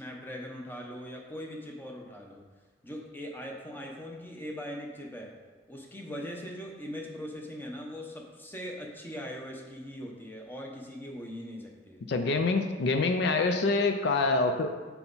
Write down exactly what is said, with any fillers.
Snapdragon उठा लो या कोई भी चिप और उठा लो, जो ए आईफोन आईफोन की ए बायोनिक चिप है उसकी वजह से जो इमेज प्रोसेसिंग है ना वो सबसे अच्छी आईओएस की ही होती है और किसी की हो ही नहीं सकती। अच्छा, गेमिंग गेमिंग में आईओएस से